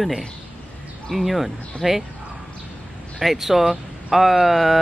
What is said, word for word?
Yun eh. Yun yun. Okay? Right, so, uh,